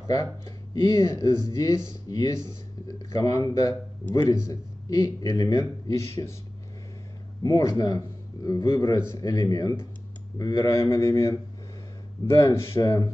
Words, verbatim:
И здесь есть команда «Вырезать», и элемент исчез. Можно выбрать элемент. Выбираем элемент. Дальше